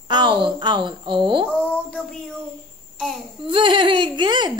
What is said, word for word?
Owl. Owl. O. O W L. Very good.